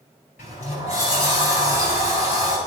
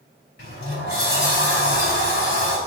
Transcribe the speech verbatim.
(no speech)